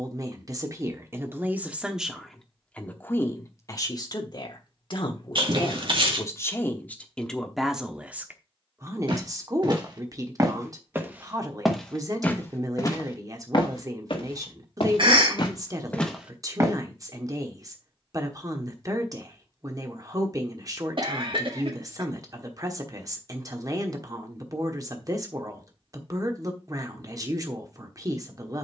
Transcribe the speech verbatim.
old man disappeared in a blaze of sunshine, and the Queen, as she stood there, dumb with terror, was changed into a basilisk. "Gone into school!" repeated Gaunt, haughtily, resenting the familiarity as well as the information. They went on steadily for two nights and days, but upon the third day, when they were hoping in a short time to view the summit of the precipice and to land upon the borders of this world, the bird looked round as usual for a piece of the